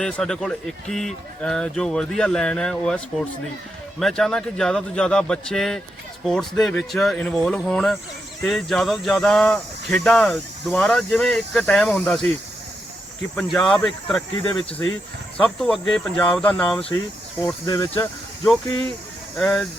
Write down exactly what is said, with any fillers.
ਸਾਡੇ ਕੋਲ ਇੱਕ ਹੀ ਜੋ ਵਧੀਆ ਲਾਈਨ ਹੈ ਉਹ ਹੈ ਸਪੋਰਟਸ ਦੀ। ਮੈਂ ਚਾਹੁੰਦਾ ਕਿ ਜ਼ਿਆਦਾ ਤੋਂ ਜ਼ਿਆਦਾ ਬੱਚੇ ਸਪੋਰਟਸ ਦੇ ਵਿੱਚ ਇਨਵੋਲਵ ਹੋਣ ਤੇ ਜ਼ਿਆਦਾ ਤੋਂ ਜ਼ਿਆਦਾ ਖੇਡਾਂ ਦੁਬਾਰਾ, ਜਿਵੇਂ ਇੱਕ ਟਾਈਮ ਹੁੰਦਾ ਸੀ ਕਿ ਪੰਜਾਬ ਇੱਕ ਤਰੱਕੀ ਦੇ ਵਿੱਚ ਸੀ, ਸਭ ਤੋਂ ਅੱਗੇ ਪੰਜਾਬ ਦਾ ਨਾਮ ਸੀ ਸਪੋਰਟਸ ਦੇ ਵਿੱਚ, ਜੋ ਕਿ